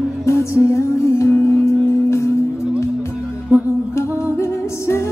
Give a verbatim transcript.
我只要你，往后余生。